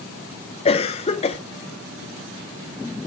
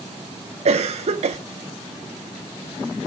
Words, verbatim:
(no speech)